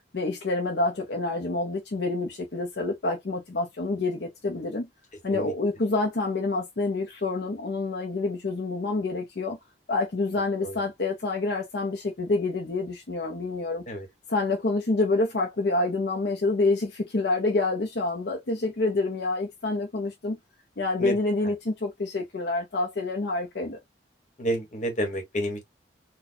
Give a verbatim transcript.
ve işlerime daha çok enerjim olduğu için verimli bir şekilde sarılıp belki motivasyonumu geri getirebilirim. Hani o uyku Kesinlikle. zaten benim aslında en büyük sorunum. Onunla ilgili bir çözüm bulmam gerekiyor. Belki düzenli bir Doğru. saatte yatağa girersem bir şekilde gelir diye düşünüyorum. Bilmiyorum. Evet. Seninle konuşunca böyle farklı bir aydınlanma yaşadı. Değişik fikirler de geldi şu anda. Teşekkür ederim ya. İlk seninle konuştum. Yani beni Ne dinlediğin için çok teşekkürler. Tavsiyelerin harikaydı. ne ne demek benim